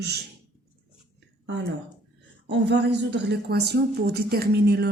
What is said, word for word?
Alors, on va résoudre l'équation pour déterminer le